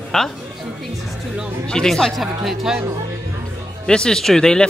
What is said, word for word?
Huh? She thinks it's too long. She I thinks... just like to have a clear table. This is true. They left